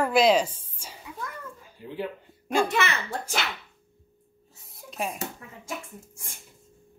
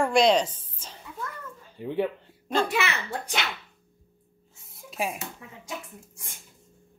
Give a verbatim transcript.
Nervous. Here we go. No time. Watch out. Okay. Michael Jackson.